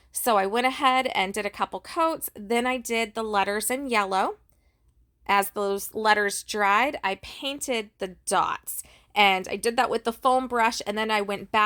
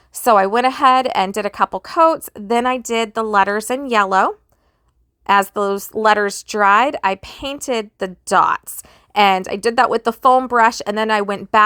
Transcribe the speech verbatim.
So I went ahead and did a couple coats. Then I did the letters in yellow. As those letters dried, I painted the dots. And I did that with the foam brush, and then I went back